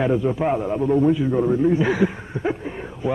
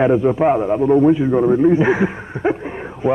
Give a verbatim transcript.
as a pilot. I don't know when she's going to release it. Well,